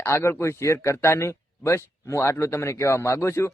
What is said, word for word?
આગળ કોઈ શેર કરતા નહીં. બસ હું આટલું તમને કહેવા માંગુ છું.